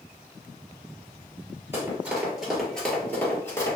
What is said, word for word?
(no speech)